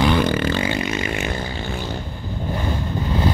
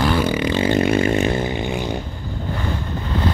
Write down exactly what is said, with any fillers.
(no speech)